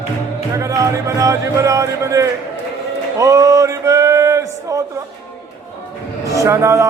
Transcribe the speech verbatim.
Jagadaari Banaji Banaji Bane. Oh, Ribe Stotra. Shanala.